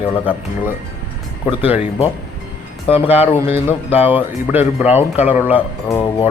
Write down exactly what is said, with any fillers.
ഉള്ള കർട്ടനുകൾ കൊടുത്തു കഴിയുമ്പോൾ നമുക്ക് ആ റൂമിൽ നിന്നും ഇവിടെ ഒരു ബ്രൗൺ കളറുള്ള